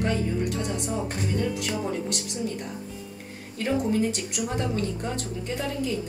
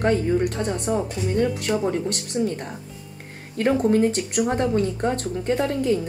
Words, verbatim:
이유를 찾아서 고민을 부셔버리고 싶습니다. 이런 고민에 집중하다 보니까 조금 깨달은 게 있는